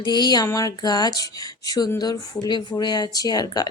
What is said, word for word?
দিয়েই আমার গাছ সুন্দর ফুলে ভরে আছে আর গাছ